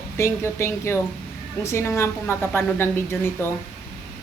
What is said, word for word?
Thank you, thank you. Kung sino nga po makapanood ng video nito,